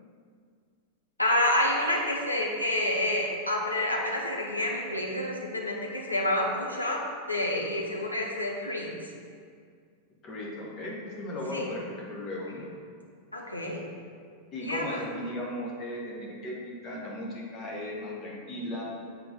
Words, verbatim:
Ah, hay una que se que, eh, apre apenas se requería en mi iglesia recientemente que se llamaba Push Up de y según es de Creed. Creed, ok. Ese me lo voy a Sí, poner a escucharlo luego. okey. ¿Y Y cómo es aparte aquí, digamos, es de merenguetica, la música es más tranquila?